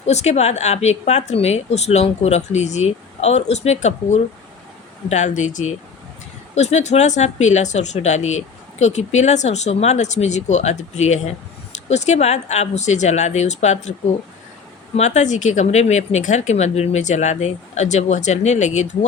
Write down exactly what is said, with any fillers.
उसके बाद आप एक पात्र में उस लौंग को रख लीजिए और उसमें कपूर डाल दीजिए। उसमें थोड़ा सा पीला सरसों डालिए, क्योंकि पीला सरसों माँ लक्ष्मी जी को अति प्रिय है। उसके बाद आप उसे जला दें। उस पात्र को माता जी के कमरे में अपने घर के मंदिर में जला दें और जब वह जलने लगे धुआं